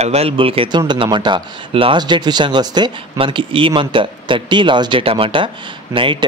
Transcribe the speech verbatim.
అవైలబుల్కి అయితే ఉంటుందన్నమాట. Last date విషయానికి వస్తే మనకి ఈ మంత్ థర్టీ లాస్ట్ డేట్ అన్నమాట. నైట్